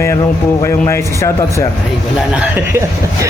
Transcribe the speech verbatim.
Meron po kayong nais i-shoutout, sir? Ay, wala na.